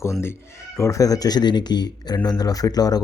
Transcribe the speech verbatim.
ఉంది. Road face వచ్చేసి దీనికి రెండు వందల ఫీట్ల వరకు